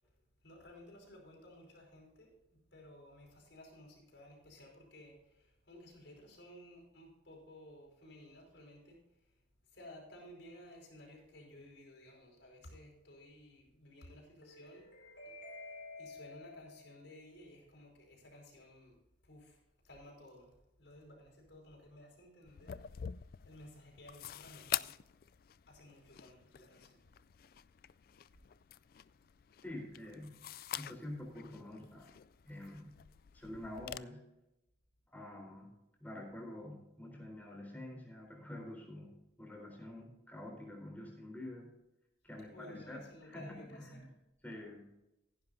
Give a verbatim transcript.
No, realmente no se lo cuento a mucha gente, pero me fascina su música, en especial porque, aunque sus letras son un poco femeninas, realmente se adapta muy bien a escenarios que yo he vivido, digamos. A veces estoy viviendo una situación y suena una canción de ella y es como que esa canción, puff, calma todo, lo desvanece todo, como que me hace entender el mensaje que ella me transmitió hace mucho con la canción. Sí, eh, mucho tiempo justo, eh, Selena Gómez, um, la recuerdo mucho en mi adolescencia, recuerdo su, su relación caótica con Justin Bieber, que a mi Uy, parecer, sí,